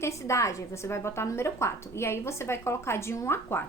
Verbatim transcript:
intensidade, você vai botar número quatro. E aí você vai colocar de um a quatro.